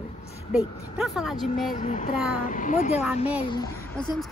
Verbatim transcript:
Bem, para falar de Marilyn, para modelar Marilyn, nós temos que